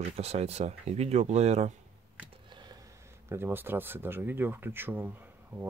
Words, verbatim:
Уже касается и видеоплеера. Для демонстрации даже видео включу вам. Вот.